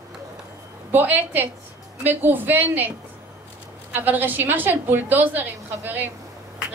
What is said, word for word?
בועטת, מגוונת, אבל רשימה של בולדוזרים, חברים.